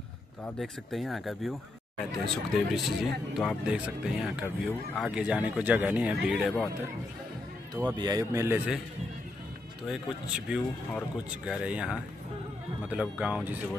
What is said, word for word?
तो आप देख सकते हैं यहाँ का व्यू। कहते हैं सुखदेव ऋषि जी। तो आप देख सकते हैं यहाँ का व्यू। आगे जाने को जगह नहीं है, भीड़ है बहुत है। तो अभी आए मेले से। तो ये कुछ व्यू और कुछ घर है यहाँ, मतलब गांव जिसे बोल